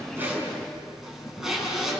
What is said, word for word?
(no speech)